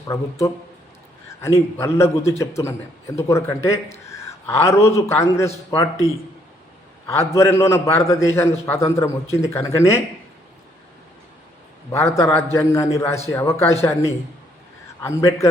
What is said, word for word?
ప్రభుత్వం అని బల్లగుద్ది చెప్తున్నాం మేము. ఎందుకొరకంటే ఆ రోజు కాంగ్రెస్ పార్టీ ఆధ్వర్యంలోన భారతదేశానికి స్వాతంత్రం వచ్చింది కనుకనే భారత రాజ్యాంగాన్ని రాసే అవకాశాన్ని అంబేద్కర్